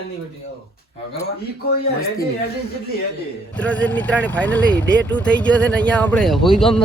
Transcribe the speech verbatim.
મિત્રાણી finally day to થઈ ગયો છે ને અહીંયા આપણે હોઈગામ